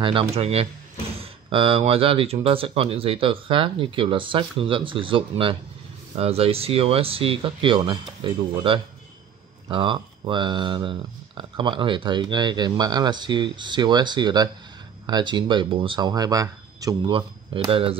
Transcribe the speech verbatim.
hai năm cho anh em. À, ngoài ra thì chúng ta sẽ còn những giấy tờ khác như kiểu là sách hướng dẫn sử dụng này, à, giấy xê ô ét xê các kiểu này, đầy đủ ở đây. Đó, và các bạn có thể thấy ngay cái mã là xê ô ét xê ở đây hai chín bảy bốn sáu hai ba trùng luôn. Đấy, đây là